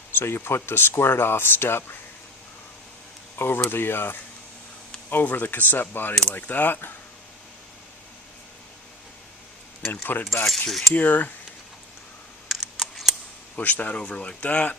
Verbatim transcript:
So you put the squared off step over the uh, over the cassette body like that, then put it back through here, push that over like that,